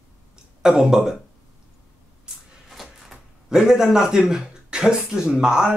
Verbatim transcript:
E bomba be. Wenn wir dann nach dem köstlichen Mahl